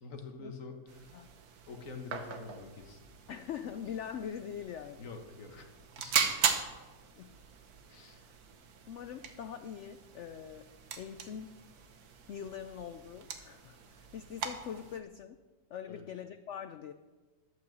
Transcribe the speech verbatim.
Hazırlığı son. Okuyan bir adam kesin. Bilen biri değil yani. Yok yok. Umarım daha iyi e, eğitim yıllarının olduğu, hiç değilse çocuklar için öyle bir gelecek vardır diye